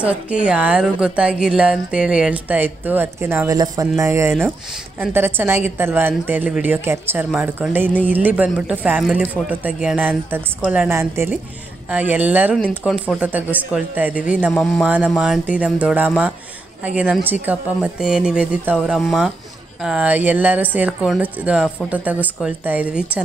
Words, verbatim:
So ಅದಕ್ಕೆ ಯಾರು ಗೊತ್ತಾಗಿಲ್ಲ ಅಂತೇಳಿ ಹೇಳ್ತಾ ಇತ್ತು. ಅದಕ್ಕೆ ನಾವೆಲ್ಲ ಫನ್ನಾಗೇನು ಒಂಥರ ಚೆನ್ನಾಗಿತ್ತಲ್ವ ಅಂತೇಳಿ ವಿಡಿಯೋ ಕ್ಯಾಪ್ಚರ್ ಮಾಡಿಕೊಂಡೆ. ಇನ್ನು ಇಲ್ಲಿ ಬಂದ್ಬಿಟ್ಟು ಫ್ಯಾಮಿಲಿ ಫೋಟೋ ತೆಗಿಯೋಣ ಅಂತ ತೆಗೆಸ್ಕೊಳ್ಳೋಣ ಅಂತೇಳಿ ಎಲ್ಲರೂ ನಿಂತ್ಕೊಂಡು ಫೋಟೋ ತೆಗೆಸ್ಕೊಳ್ತಾ ಇದ್ದೀವಿ. ನಮ್ಮಮ್ಮ, ನಮ್ಮ ಆಂಟಿ, ನಮ್ಮ ದೊಡ್ಡಮ್ಮ, ಹಾಗೆ ನಮ್ಮ ಚಿಕ್ಕಪ್ಪ ಮತ್ತು ನಿವೇದಿತಾ ಅವರಮ್ಮ ಎಲ್ಲರೂ ಸೇರಿಕೊಂಡು ಫೋಟೋ ತೆಗೆಸ್ಕೊಳ್ತಾ ಇದ್ವಿ.